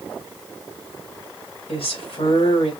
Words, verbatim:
is furry.